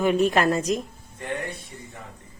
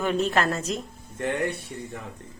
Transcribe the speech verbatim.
Holi Kanhaji Jai Shri Radhe.